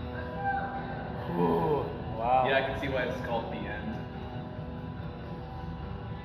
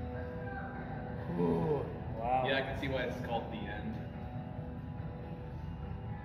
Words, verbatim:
Ooh, wow. Yeah, I can see why it's called The End.